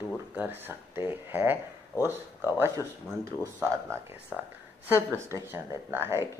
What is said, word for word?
दूर कर सकते हैं उस कवच, उस मंत्र, उस साधना के साथ। सिर्फ रिस्ट्रिक्शन इतना है कि